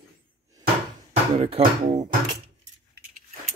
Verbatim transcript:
Got a couple